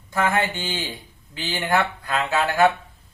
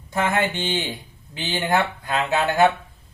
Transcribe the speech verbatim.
ถ้าให้ D B นะครับห่างกันนะครับ